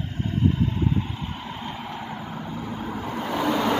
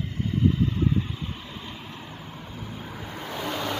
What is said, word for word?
(no speech)